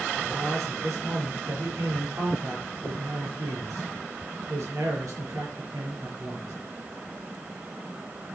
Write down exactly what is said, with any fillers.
realized at this moment that he came in contact with Manichaeans, whose errors detracted him at once.